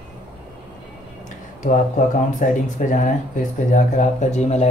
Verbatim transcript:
तो आपको account settings पे जाना है, फिर इस पे जाकर आपका जीमेल